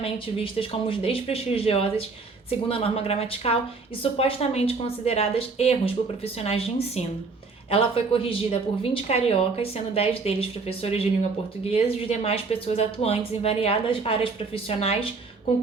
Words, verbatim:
vistas como desprestigiosas, segundo a norma gramatical, e supostamente consideradas erros por profissionais de ensino. Ela foi corrigida por vinte cariocas, sendo dez deles professores de língua portuguesa e os demais pessoas atuantes em variadas áreas profissionais, com